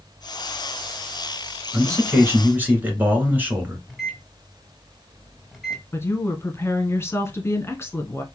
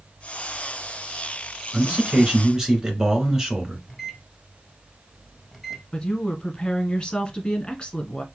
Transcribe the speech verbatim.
On this occasion he received a ball in the shoulder. But you were preparing yourself to be an excellent wife.